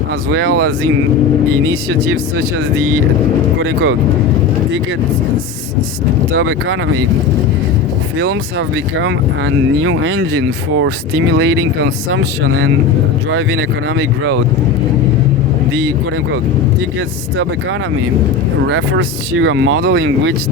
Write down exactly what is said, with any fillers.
as well as in initiatives such as the quote-unquote ticket stub economy. Films have become a new engine for stimulating consumption and driving economic growth. The quote-unquote ticket stub economy refers to a model in which